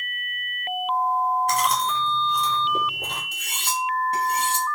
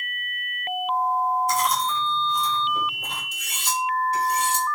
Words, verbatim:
(no speech)